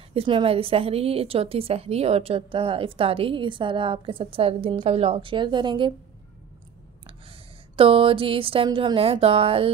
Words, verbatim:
इसमें हमारी सहरी, चौथी सहरी और चौथा इफ्तारी, ये सारा आपके साथ सारे दिन का व्लॉग शेयर करेंगे। तो जी इस टाइम जो हमने दाल